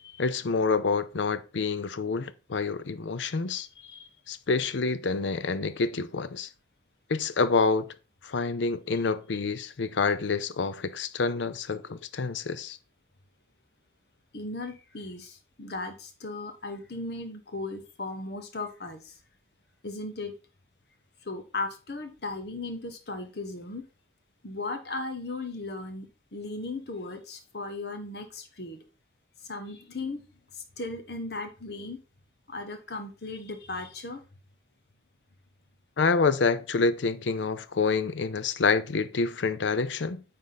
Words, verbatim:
It's more about not being ruled by your emotions, especially the ne- uh, negative ones. It's about finding inner peace regardless of external circumstances. Inner peace, that's the ultimate goal for most of us, isn't it? So, after diving into Stoicism, what are you learn, leaning towards for your next read? Something still in that vein or a complete departure? I was actually thinking of going in a slightly different direction.